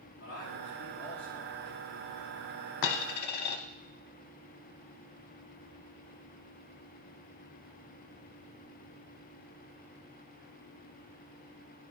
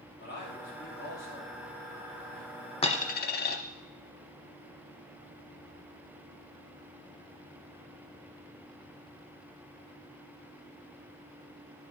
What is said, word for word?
But I was weak also.